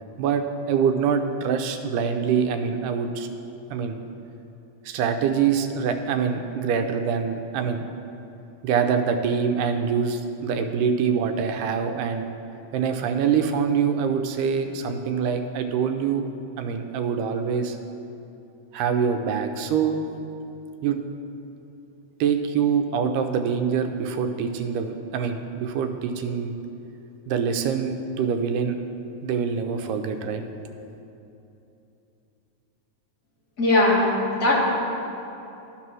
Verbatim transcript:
but I would not trust blindly. I mean, I would, s- I mean, strategies, ra- I mean, greater than, I mean, gather the team and use the ability what I have. And when I finally found you, I would say something like, I told you, I mean, I would always have your back. So you take you out of the danger before teaching the, I mean, before teaching the lesson to the villain they will never forget, right? Yeah, that